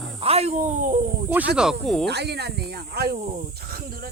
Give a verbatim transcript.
아이고 꽃이다 꽃. 난리 났네. 아이고 참 늘어.